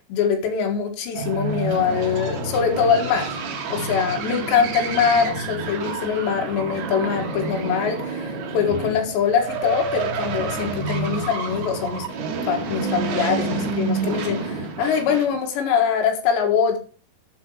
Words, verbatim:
Yo le tenía muchísimo miedo al, sobre todo al mar. O sea, me encanta el mar, soy feliz en el mar, me meto al mar, pues normal, juego con las olas y todo, pero cuando siempre tengo mis amigos o mis, fa- mis familiares, mis primos que me dicen, ay, bueno, vamos a nadar hasta la boya.